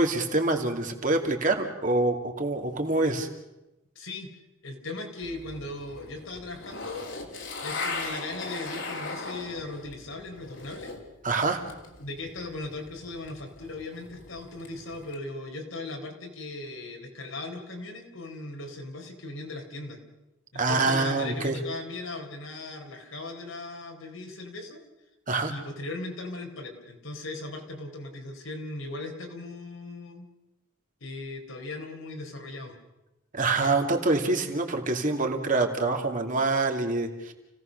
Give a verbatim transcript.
de sistemas donde se puede aplicar o, o, cómo, o cómo es? Sí, el tema es que cuando yo estaba trabajando es como una cadena de bioenvase reutilizable, retornable. Ajá. De que esta, bueno, todo el proceso de manufactura obviamente está automatizado, pero yo, yo estaba en la parte que descargaba los camiones con los envases que venían de las tiendas. Entonces, ah, ok. Me tocaba bien a ordenar las jabas de la bebida y cerveza. Ajá. Y posteriormente armar el palet. Entonces esa parte de automatización igual está como eh, todavía no muy desarrollado. Ajá, un tanto difícil, ¿no? Porque sí involucra trabajo manual y